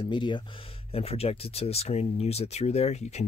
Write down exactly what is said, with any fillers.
media and project it to the screen and use it through there. You can